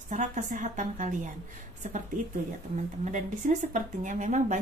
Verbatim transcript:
secara kesehatan kalian. Seperti itu ya teman-teman. Dan di sini sepertinya memang banyak